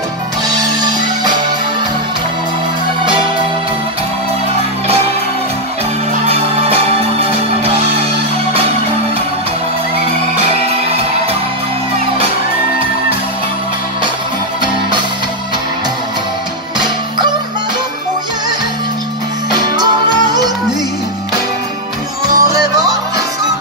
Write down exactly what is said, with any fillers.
(no speech)